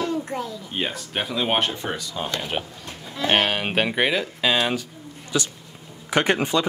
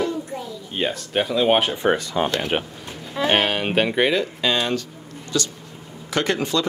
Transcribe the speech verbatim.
And grade it. Yes, definitely wash it first, huh, Anja? Uh-huh. And then grate it, and just cook it and flip it.